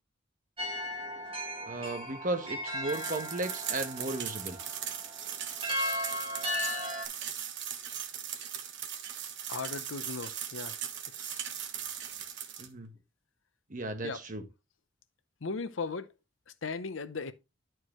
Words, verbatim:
Uh, because it's more complex and more visible. Harder to ignore. Yeah. Mhm. Yeah, Yeah. that's true. Moving forward, standing at the